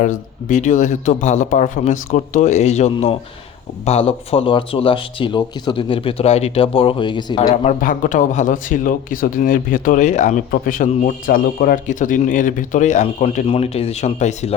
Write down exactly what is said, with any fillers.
আর ভিডিওতে তো ভালো পারফরমেন্স করতো, এই জন্য ভালো ফলোয়ার চলে আসছিল। কিছুদিনের ভেতরে আইডিটা বড় হয়ে গেছিল। আর আমার ভাগ্যটাও ভালো ছিল, কিছুদিনের ভেতরে আমি প্রফেশন মোড চালু করার কিছুদিনের ভেতরে আমি কন্টেন্ট মনিটাইজেশন পাইছিলাম।